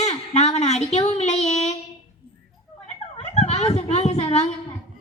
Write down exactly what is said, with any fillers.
நான் அவனை அடிக்கவும் இல்லையே. வாங்க சார் வாங்க சார் வாங்க சார்